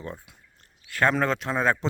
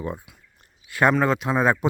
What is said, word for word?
শ্যামনগর থানার এক